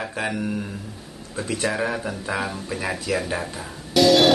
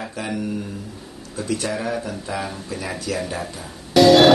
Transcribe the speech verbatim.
Akan berbicara tentang penyajian data.